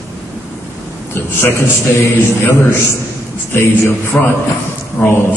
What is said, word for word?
The second stage, the other stage up front are all